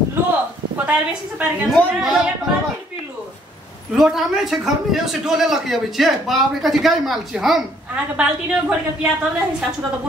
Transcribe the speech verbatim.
लो पतार बेसी से पैर गेल छै एक बार फिर पी लो लोटामे छै घर में से डोले लके अबै छै बाप रे कथि गाय माल छै हम अहाँ के बाल्टी में भर के पिया तब ने हिस्सा छुटा